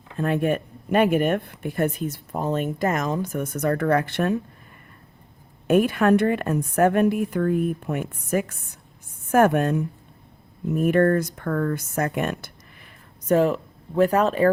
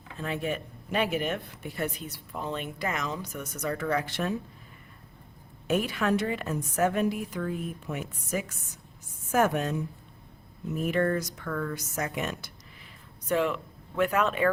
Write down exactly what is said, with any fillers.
and I get negative because he's falling down, so this is our direction, eight hundred seventy-three point six seven meters per second. So without air